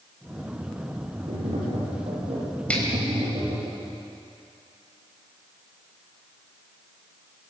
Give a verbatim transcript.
(no speech)